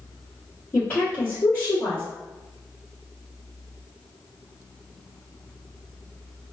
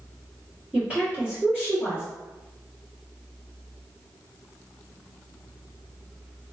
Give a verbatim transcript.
You can't guess who she was.